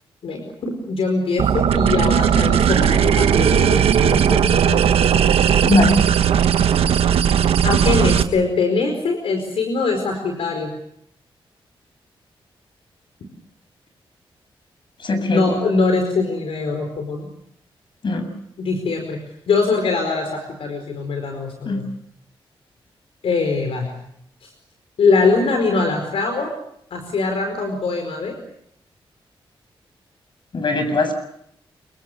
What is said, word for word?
Venga, yo empiezo y ahora te aviso cuando Vale. a quienes pertenece el signo de Sagitario. No, no eres tú muy de horóscopo, ¿no? No. Diciembre. Yo soy que la da de Sagitario, si no, en verdad no está. Mm. Eh, vale. La luna vino a la fragua, así arranca un poema de... ¿De qué tú vas?